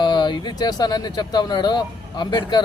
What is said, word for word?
ఇది చేస్తానని చెప్తా ఉన్నాడు. అంబేద్కర్